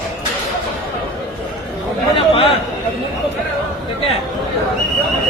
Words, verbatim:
Okay.